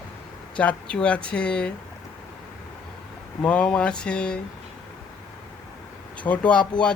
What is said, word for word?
চাচ্চু আছে, মম আছে, ছোট আপু আছে।